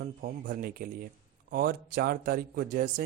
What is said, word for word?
Form भरने के लिए। और चार तारीख को जैसे